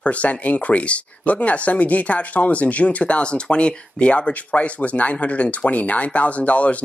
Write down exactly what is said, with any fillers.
percent increase. Looking at semi-detached homes in June two thousand twenty, the average price was nine hundred twenty-nine thousand dollars.